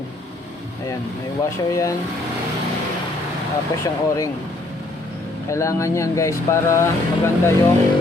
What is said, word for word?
Ayan, may washer yan. Tapos yung o-ring. Kailangan yan guys para maganda yung